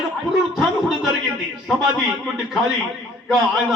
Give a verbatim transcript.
పునరుత్థానం కూడా జరిగింది. సమాధి నుండి ఖాళీగా ఆయన